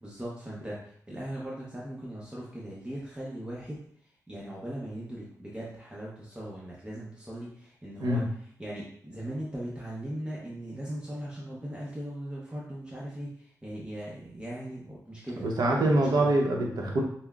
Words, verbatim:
بالضبط، فأنت الأهل برضك ساعات ممكن يأثّروا في كده، ليه تخلّي واحد يعني عقبال ما يدرك بجد حلاوة الصلاة وإنك لازم تصلّي، إن هو إمم. يعني زمان أنت بتعلّمنا إن لازم نصلّي عشان ربنا قال كده وده فرض ومش عارف إيه، آآ يا يعني مش كده، وساعات الموضوع الموضوع مش كده. بيبقى بالتخويف.